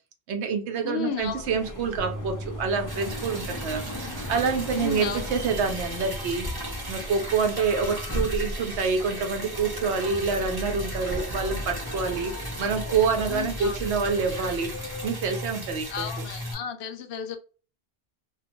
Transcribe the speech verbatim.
అంటే ఇంటి దగ్గర ఉన్న హ్మ్. ఫ్రెండ్స్ అవును. సేమ్ స్కూల్ కాకపోవచ్చు. అలా ఫ్రెండ్స్ కూడా ఉంటారు కదా! అలా ఇంకా నేను హ్మ్. అవును. నేర్పించేసేదాన్ని అందరికి. ఆహ్, ఖోఖో అంటే ఒక రెండు టీమ్స్ ఉంటాయి. కొంతమంది కూర్చోవాలి. ఇలా రన్నర్ ఉంటారు. వాళ్ళని పట్టుకోవాలి. మనం ఖో హ్మ్. అనగానే అవును. కూర్చున్న వాళ్ళు లెవ్వాలి. మీకు తెలిసే ఉంటది ఖోఖో. అవును. ఆ! తెలుసు. తెలుసు.